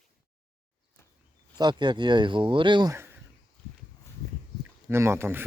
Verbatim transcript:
Так як я і говорив, нема там що.